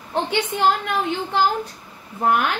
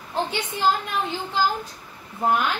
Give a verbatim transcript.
Okay, Sion, now you count. One,